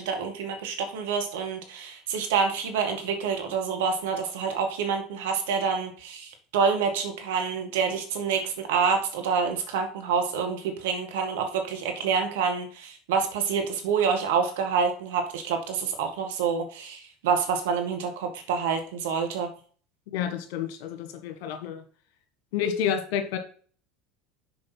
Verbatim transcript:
da irgendwie mal gestochen wirst und sich da 'n Fieber entwickelt oder so was, ne, dass du halt auch jemanden hast, der dann dolmetschen kann, der dich zum nächsten Arzt oder ins Krankenhaus irgendwie bringen kann und auch wirklich erklären kann, was passiert ist, wo ihr euch aufgehalten habt. Ich glaube, das ist auch noch so was, was man im Hinterkopf behalten sollte. Ja, das stimmt. Also, das ist auf jeden Fall auch 'ne 'n wichtiger Aspekt, weil